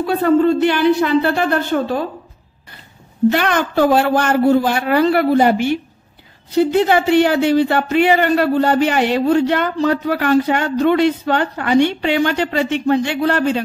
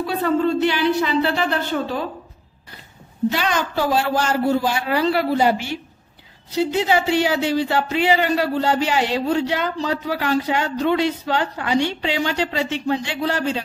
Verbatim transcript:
सुख समृद्धी आणि शांतता दर्शवतो। दहा ऑक्टोबर वार गुरुवार, रंग गुलाबी। सिद्धिदात्री या देवीचा प्रिय रंग गुलाबी आहे। ऊर्जा, महत्वाकांक्षा, दृढ विश्वास आणि प्रेमाचे प्रतीक म्हणजे गुलाबी रंग।